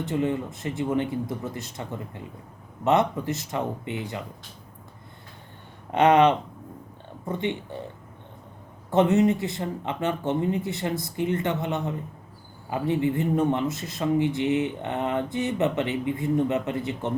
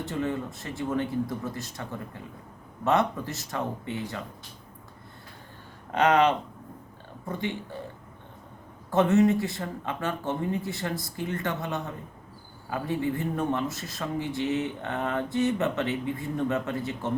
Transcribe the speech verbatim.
চলে এলো, সে জীবনে কিন্তু প্রতিষ্ঠা করে ফেলবে বা প্রতিষ্ঠাও পেয়ে যাবে। প্রতি কমিউনিকেশন, আপনার কমিউনিকেশন স্কিলটা ভালো হবে। আপনি বিভিন্ন মানুষের সঙ্গে যে যে ব্যাপারে বিভিন্ন ব্যাপারে যে